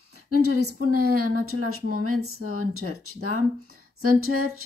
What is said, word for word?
Îngerii spune în același moment să încerci, da? Să încerci